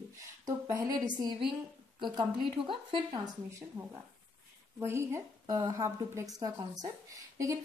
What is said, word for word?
तो पहले receiving complete होगा फिर ट्रांसमिशन होगा, वही है हाफ डुप्लेक्स का कॉन्सेप्ट। लेकिन